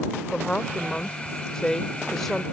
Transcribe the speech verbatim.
verhaal van man twee. De